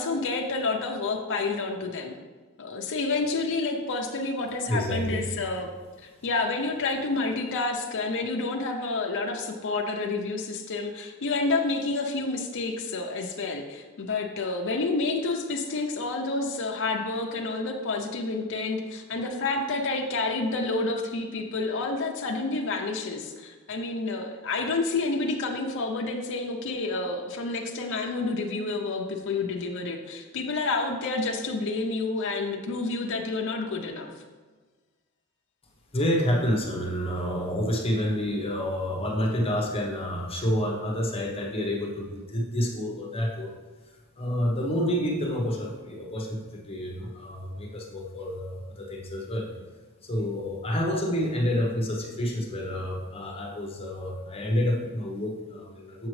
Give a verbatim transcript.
also get a lot of work piled onto them. Uh, so eventually, like personally, what has happened Exactly. is, uh, yeah, when you try to multitask and when you don't have a lot of support or a review system, you end up making a few mistakes uh, as well. But uh, when you make those mistakes, all those uh, hard work and all the positive intent and the fact that I carried the load of three people, all that suddenly vanishes. I mean, uh, I don't see anybody coming forward and saying, okay, uh, from next time I'm going to review your work before you deliver it. People are out there just to blame you and prove you that you are not good enough. Yeah, it happens. I mean, uh, obviously, when we uh, all multitask and uh, show on other side that we are able to do thi- this work or that work, uh, the more we give them opportunity, opportunity to you know, uh, make us work for uh, other things as well. So I have also been ended up in such situations where uh, uh, I was uh, I ended up you know, work, uh, in a